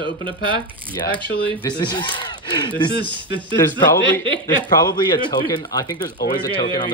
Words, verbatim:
to open a pack. Yeah, actually, this, this is, is this, this is this is there's probably there's probably a token. I think there's always okay, a token on the